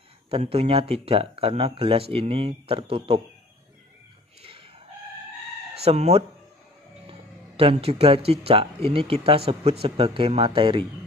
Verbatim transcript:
Tentunya tidak, karena gelas ini tertutup. Semut dan juga cicak ini kita sebut sebagai materi.